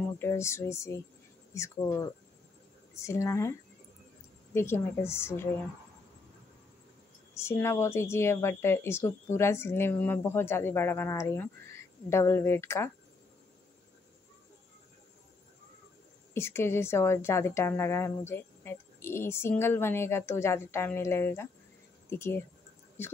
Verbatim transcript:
मोटे और सुई से इसको सिलना है। देखिए मैं कैसे सिल रही हूँ। सिलना बहुत इजी है, बट इसको पूरा सिलने में मैं बहुत ज़्यादा बड़ा बना रही हूँ, डबल वेट का। इसके वजह से और ज़्यादा टाइम लगा है मुझे। सिंगल बनेगा तो ज़्यादा टाइम नहीं लगेगा। देखिए